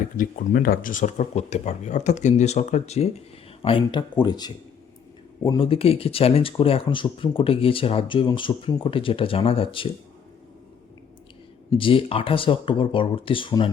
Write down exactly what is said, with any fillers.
Recruitment রাজ্য সরকার করতে পারবে, অর্থাৎ কেন্দ্রীয় সরকার যে আইনটা করেছে। অন্যদিকে একে চ্যালেঞ্জ করে এখন সুপ্রিম কোর্টে গিয়েছে রাজ্য, এবং সুপ্রিম কোর্টে যেটা জানা যাচ্ছে যে আঠাশে অক্টোবর পরবর্তী শুনানি